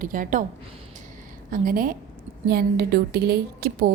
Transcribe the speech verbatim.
കേട്ടോ. അങ്ങനെ ഞാൻ എൻ്റെ ഡ്യൂട്ടിയിലേക്ക് പോ